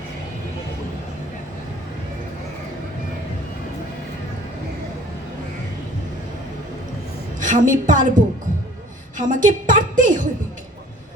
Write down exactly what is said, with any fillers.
আমি পারবো, আমাকে পারতেই হইবে।